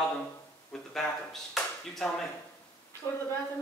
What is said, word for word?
problem with the bathrooms? You tell me. Toilet bathroom?